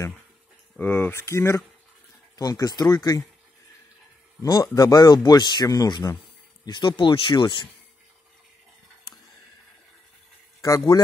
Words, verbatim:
э, скиммер тонкой струйкой, но добавил больше, чем нужно. И что получилось? Коагуляция